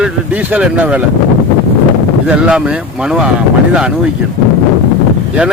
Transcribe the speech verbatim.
Diesel என்ன விலை, இதெல்லாமே மனு மனிதன் அனுபவிக்கணும். ஏன்னா